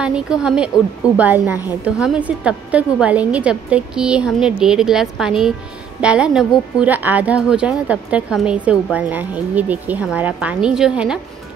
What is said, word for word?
पानी को हमें उबालना है, तो हम इसे तब तक उबालेंगे जब तक कि ये हमने डेढ़ गिलास पानी डाला ना वो पूरा आधा हो जाए ना, तब तक हमें इसे उबालना है। ये देखिए हमारा पानी जो है ना